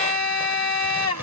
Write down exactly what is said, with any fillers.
(no speech)